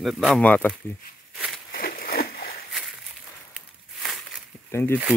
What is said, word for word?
Net lama tapi. Yang gitu.